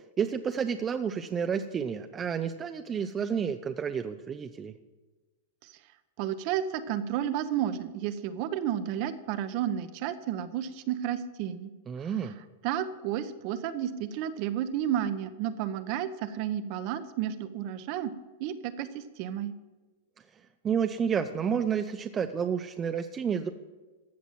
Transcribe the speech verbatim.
Если посадить ловушечные растения, а не станет ли сложнее контролировать вредителей? Получается, контроль возможен, если вовремя удалять пораженные части ловушечных растений. М, Такой способ действительно требует внимания, но помогает сохранить баланс между урожаем и экосистемой. Не очень ясно, можно ли сочетать ловушечные растения с